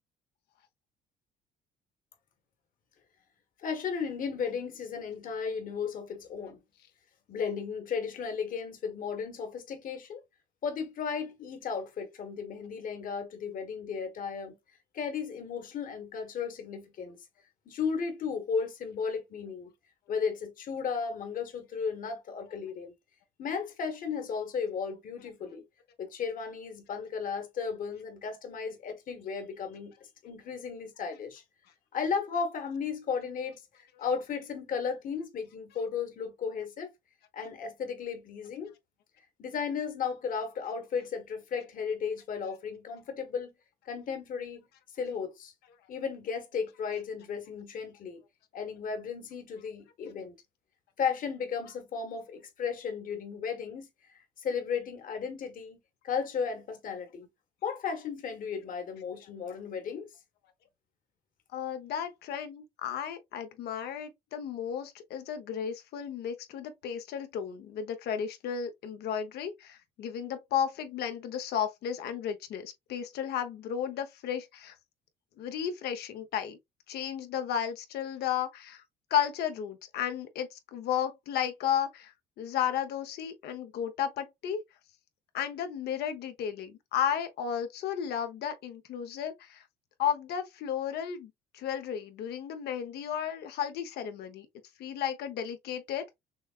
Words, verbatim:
Fashion in Indian weddings is an entire universe of its own, blending traditional elegance with modern sophistication. For the bride, each outfit, from the mehendi lehenga to the wedding day attire, carries emotional and cultural significance. Jewelry too holds symbolic meaning, whether it's a chuda, mangalsutra, nath, or kalire. Man's fashion has also evolved beautifully, with sherwanis, bandgalas, turbans, and customized ethnic wear becoming increasingly stylish. I love how families coordinates outfits and color themes, making photos look cohesive and aesthetically pleasing. Designers now craft outfits that reflect heritage while offering comfortable, contemporary silhouettes. Even guests take pride in dressing gently, adding vibrancy to the event. Fashion becomes a form of expression during weddings, celebrating identity, culture, and personality. What fashion trend do you admire the most in modern weddings? Uh, that trend I admire it the most is the graceful mix to the pastel tone with the traditional embroidery, giving the perfect blend to the softness and richness. Pastel have brought the fresh, refreshing type, change the while still the culture roots, and it's worked like a Zaradosi and Gota Patti and the mirror detailing. I also love the inclusive of the floral jewelry during the mehendi or haldi ceremony. It feels like a delicate